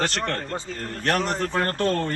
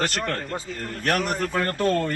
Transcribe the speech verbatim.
Зачекайте, я не запам'ятовував.